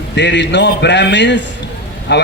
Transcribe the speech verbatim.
There is no Brahmins.